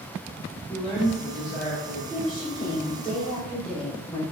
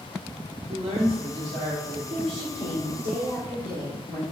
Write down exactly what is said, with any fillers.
You learn to desire. Things she came day after day when